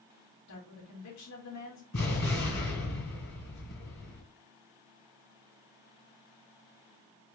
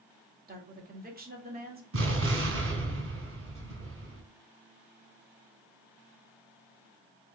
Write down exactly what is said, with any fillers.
Start with a conviction of the man's.